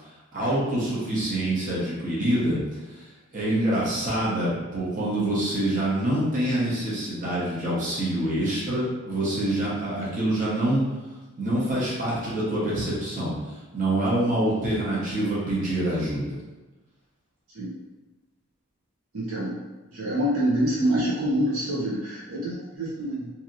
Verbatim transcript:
A autossuficiência adquirida é engraçada por quando você já não tem a necessidade de auxílio extra, você já, aquilo já não, não faz parte da tua percepção. Não é uma alternativa a pedir ajuda. Sim. Entendo. Já é uma tendência mais comum de se ouvir. Eu tenho um pedido também.